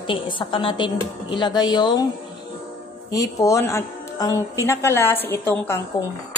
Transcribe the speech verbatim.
Saka natin ilagay yung hipon at ang pinakalas itong kangkong.